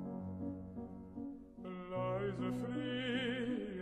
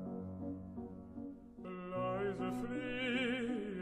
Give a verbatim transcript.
leise fliehen.